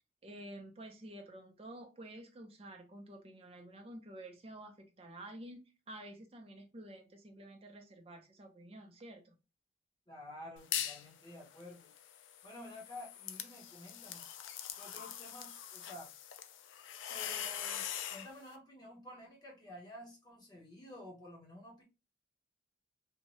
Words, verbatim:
Em, pues si de pronto puedes causar con tu opinión alguna controversia o afectar a alguien, a veces también es prudente simplemente reservarse esa opinión, ¿cierto? Claro, totalmente de acuerdo. Bueno, ven acá y dime, coméntame, ¿qué otros temas, o sea, eh, cuéntame una opinión polémica que hayas concebido o por lo menos una opinión